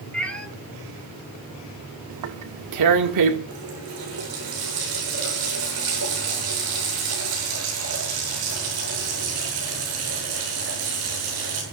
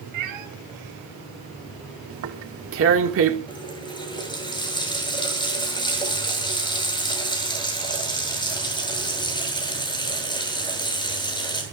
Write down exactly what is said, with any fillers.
Tearing paper.